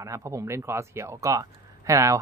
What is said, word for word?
นะครับเพราะผมเล่นครอสเขียวก็ให้เรา